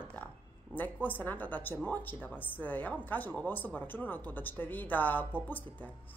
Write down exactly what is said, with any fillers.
Neko se nada da će moći da vas, ja vam kažem, ova osoba računa na to da ćete vi da popustite,